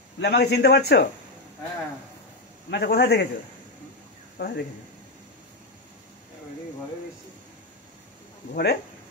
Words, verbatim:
আমাকে চিনতে পারছো? হ্যাঁ। মাছ কোথায় দেখেছো? কোথায় দেখেছো? ঘরে?